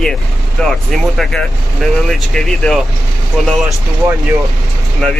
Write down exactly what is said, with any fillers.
Так, зніму таке невеличке відео по налаштуванню на